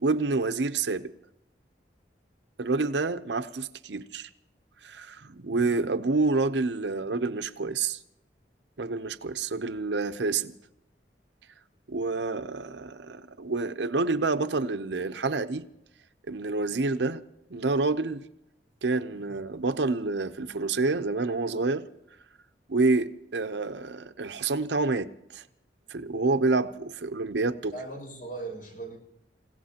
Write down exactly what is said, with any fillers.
وابن وزير سابق. الراجل ده معاه فلوس كتير، وابوه راجل راجل مش كويس، راجل مش كويس، راجل فاسد. و... والراجل بقى بطل الحلقة دي، ابن الوزير ده ده راجل كان بطل في الفروسية زمان وهو صغير، والحصان بتاعه مات في- وهو بيلعب في أولمبياد بتاع طوكيو. الواد الصغير مش الراجل.